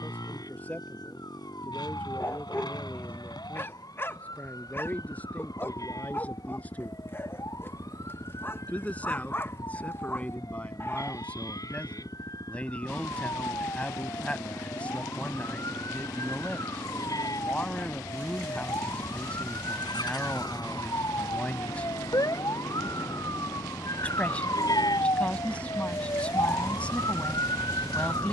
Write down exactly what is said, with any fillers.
almost imperceptible to those who are looking merely in their company, sparring very distinct to the eyes of these two. To the south, and separated by a mile or so of desert, lay the old town where Abu Fatma had slept one night and hid in the lift. A warren of ruined houses facing upon a narrow alley and winding street. Expression. She caused Missus March to smile and slip away. Well,